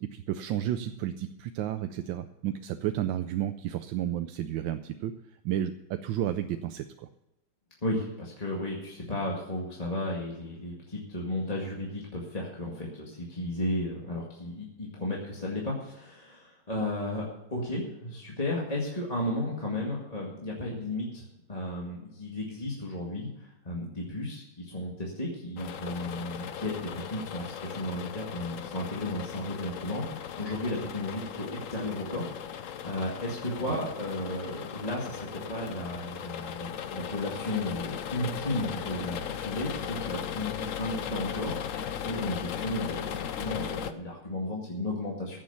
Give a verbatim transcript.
et puis ils peuvent changer aussi de politique plus tard, et cetera. Donc ça peut être un argument qui forcément, moi, me séduirait un petit peu, mais je- à toujours avec des pincettes, quoi. Oui, parce que oui, tu sais pas trop où ça va et les, les petites montages juridiques peuvent faire que en fait c'est utilisé euh, alors qu'ils ils promettent que ça ne l'est pas. Euh, ok, super. Est-ce qu'à un moment quand même, euh, il n'y a pas une limite? Euh, Il existe aujourd'hui euh, des puces qui sont testées, qui, euh, qui aident les personnes qui sont en situation de handicap, euh, qui sont intégrées dans le cerveau directement. Aujourd'hui, la technologie est extérieure au corps. Euh, Est-ce que toi, euh, là, ça ne serait pas la, la relation ultime de la privée, un écran encore, et l'argument de vente, c'est une augmentation.